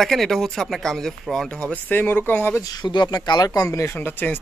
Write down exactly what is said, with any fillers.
দেখেন এটা হচ্ছে আপনার কামিজের ফ্রন্ট হবে, সেম ওরকম হবে, শুধু আপনার কালার কম্বিনেশনটা চেঞ্জ